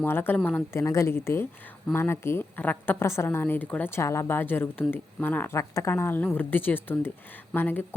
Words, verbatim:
మొలకలు మనం తినగలిగితే మనకి రక్త ప్రసరణ అనేది కూడా చాలా బాగా జరుగుతుంది. మన రక్త కణాలను వృద్ధి చేస్తుంది. మనకి